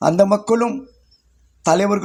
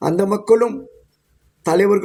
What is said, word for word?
அந்த மக்களும் தலைவர்கள்